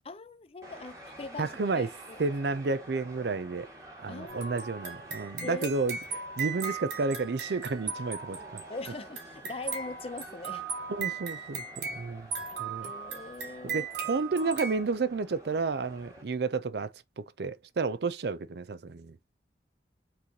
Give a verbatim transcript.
ああ、変な、あ、繰り返しひゃくまいでやつ。千何百円ぐらいで、あの、同じようなの。ああ、うん。だけど、へえ。自分でしか使わないからいっしゅうかんにいちまいとかとか。だいぶ持ちますね。そうそうそうそう。うん、それ。で、ええ。本当になんかめんどくさくなっちゃったら、あの、夕方とか暑っぽくて、そしたら落としちゃうけどね、さすがにね。